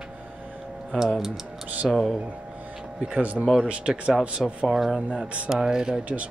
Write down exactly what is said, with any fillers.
Um, so because the motor sticks out so far on that side, I just